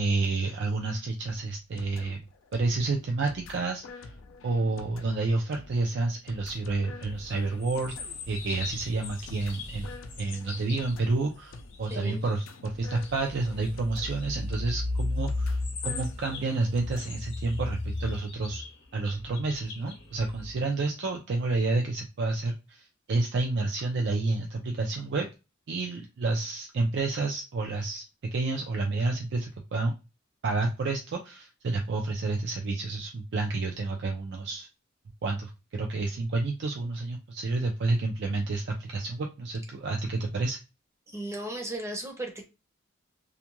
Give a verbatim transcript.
eh, algunas fechas este, parecidas temáticas o donde hay ofertas, ya sean en los cyber, en los cyber wars, eh, que así se llama aquí en, en, en donde vivo, en Perú, o sí. también por, por fiestas patrias donde hay promociones. Entonces, ¿cómo, cómo cambian las ventas en ese tiempo respecto a los otros a los otros meses, ¿no? O sea, considerando esto, tengo la idea de que se puede hacer esta inmersión de la I A en esta aplicación web, y las empresas o las pequeñas o las medianas empresas que puedan pagar por esto, se les puede ofrecer este servicio. Ese es un plan que yo tengo acá en unos, ¿cuántos? Creo que cinco añitos o unos años posteriores después de que implemente esta aplicación web. No sé, tú, ¿a ti qué te parece? No, me suena súper. te-